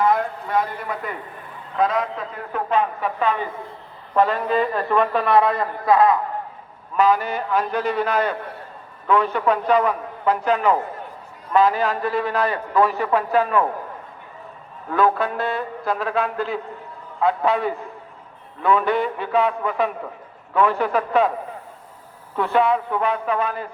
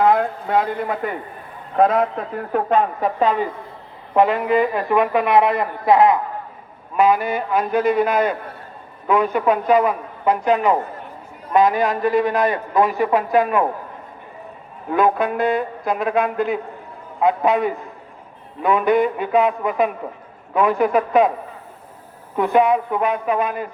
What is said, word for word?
मिळालेली मते खरात सचिन सोपान सत्तावीस, पलंगे यशवंत नारायण सहा, माने अंजली विनायक दोनशे पंचावन्न पंच्याण्णव, माने अंजली विनायक दोनशे पंच्याण्णव, लोखंडे चंद्रकांत दिलीप अठ्ठावीस, लोंढे विकास वसंत दोनशे सत्तर, तुषार सुभाष चव्हाण